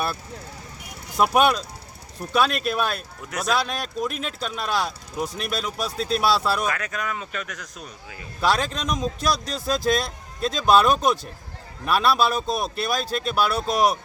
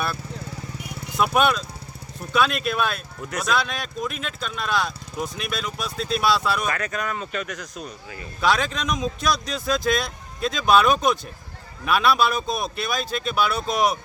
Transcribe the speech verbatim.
સફળ સુકાની કહેવાય, બધાને કોર્ડિનેટ કરનારા રોશનીબેન ઉપસ્થિતિમાં સારો કાર્યક્રમનો મુખ્ય ઉદ્દેશ્ય શું રહ્યો? કાર્યક્રમનો મુખ્ય ઉદ્દેશ્ય છે કે જે બાળકો છે, નાના બાળકો કહેવાય છે કે બાળકો